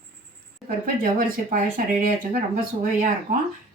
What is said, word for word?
பருப்பு ஜவ்வரிசி பாயசம் ரெடி ஆச்சுங்க. ரொம்ப சுவையாக இருக்கும்.